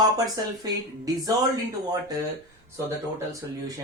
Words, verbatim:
copper sulfate dissolved into water. So the total solution